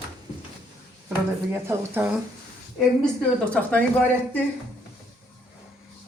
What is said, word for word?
Burada bir yatak otağı. Evimiz dört otaqdan ibarətdir.